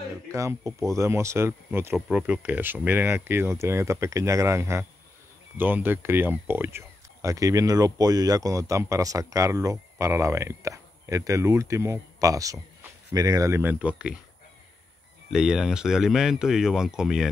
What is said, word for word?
En el campo podemos hacer nuestro propio queso. Miren aquí donde tienen esta pequeña granja donde crían pollo. Aquí vienen los pollos ya cuando están para sacarlo para la venta. Este es el último paso. Miren el alimento aquí. Le llenan eso de alimento y ellos van comiendo.